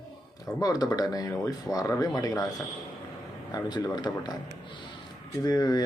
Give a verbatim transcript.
ரொம்ப வருத்தப்பட்டார். நான் என் ஒய்ஃப் வரவே மாட்டேங்கிறாங்க சார் அப்படின்னு சொல்லி வருத்தப்பட்டாங்க. இது